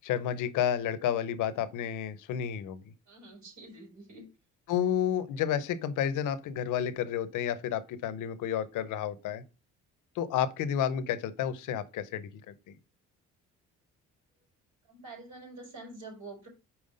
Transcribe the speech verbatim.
शर्मा जी का लड़का वाली बात आपने सुनी ही होगी। हुँ, हुँ। जी, जी, जी। तो जब ऐसे कंपैरिज़न आपके घरवाले कर रहे होते हैं या फिर आपकी फैमिली में कोई और कर रहा होता है, तो आपके दिमाग में क्या चलता है? उससे आप कैसे डील करती हैं? कंपैरिज़न इन द सेंस जब वो